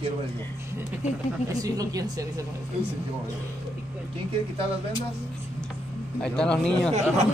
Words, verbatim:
Quiero ver yo. Eso yo lo quiero hacer, dice el maestro. ¿Quién quiere quitar las vendas? Ahí están los niños.